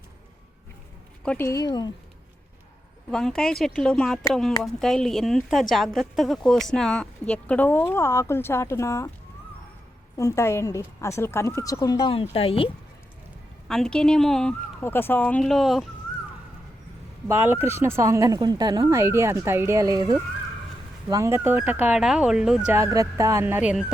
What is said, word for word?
ఒకటి వంకాయ చెట్లు మాత్రం వంకాయలు ఎంత జాగ్రత్తగా కోసినా ఎక్కడో ఆకుల చాటున ఉంటాయండి, అసలు కనిపించకుండా ఉంటాయి. అందుకేనేమో ఒక సాంగ్లో బాలకృష్ణ సాంగ్ అనుకుంటాను, ఐడియా అంత ఐడియా లేదు, వంగ తోట కాడ ఒళ్ళు జాగ్రత్త అన్నారు. ఎంత